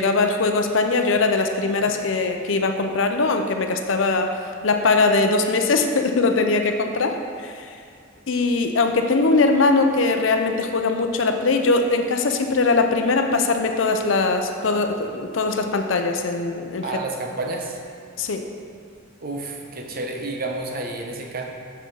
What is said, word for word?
Llegaba el juego a España, yo era de las primeras que, que iba a comprarlo, aunque me gastaba la paga de dos meses, lo tenía que comprar. Y aunque tengo un hermano que realmente juega mucho a la Play, yo en casa siempre era la primera a pasarme todas las, todo, todas las pantallas en, en ¿Ah, las campañas? Sí. Uf, qué chévere. Y digamos ahí en ese caso,